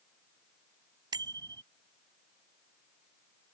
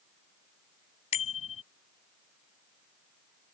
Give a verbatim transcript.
(no speech)